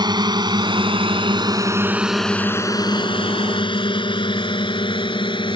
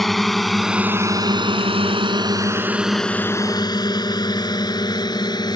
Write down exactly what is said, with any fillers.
(no speech)